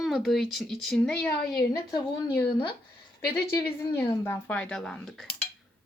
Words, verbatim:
olmadığı için içinde yağ yerine tavuğun yağını ve de cevizin yağından faydalandık.